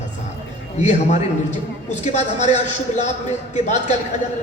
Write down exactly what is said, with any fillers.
ये हमारे निर्जीव। उसके बाद हमारे आज शुभ लाभ में के बाद क्या लिखा जाने लगा?